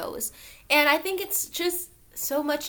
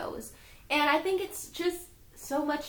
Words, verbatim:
goes. And I think it's just so much